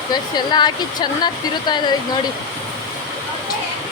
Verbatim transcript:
ಗಶ್ ಎಲ್ಲ ಹಾಕಿ ಚೆನ್ನಾಗಿ ತಿರುತ್ತಾ ಇದ್ದಾರೆ ನೋಡಿ.